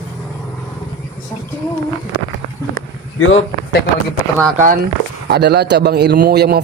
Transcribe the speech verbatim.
Yuk, teknologi peternakan adalah cabang ilmu yang